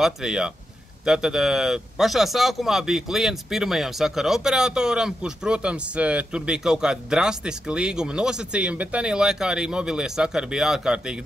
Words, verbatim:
Latvijā. Tātad pašā sākumā bija klients pirmajam sakara operatoram, kurš, protams, tur bija kaut kādi drastiski līguma nosacījumi, bet tajā laikā arī mobilie sakari bija ārkārtīgi